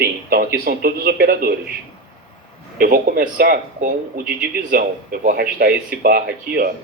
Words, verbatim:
Sim, então aqui são todos os operadores. Eu vou começar com o de divisão. Eu vou arrastar esse barra aqui, ó,